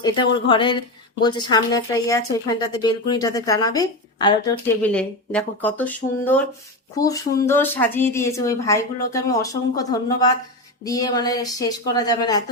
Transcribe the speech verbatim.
এটা ওর ঘরের বলছে সামনে একটা ইয়ে আছে, ওইখানটাতে বেলকুনিটাতে টানাবে। আর ওটা টেবিলে দেখো কত সুন্দর, খুব সুন্দর সাজিয়ে দিয়েছে। ওই ভাইগুলোকে আমি অসংখ্য ধন্যবাদ দিয়ে মানে শেষ করা যাবে না। এত